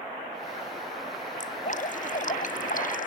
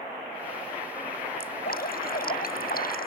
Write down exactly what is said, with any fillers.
(no speech)